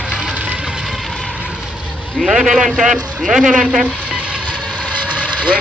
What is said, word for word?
Modo lengkap, modo lengkap.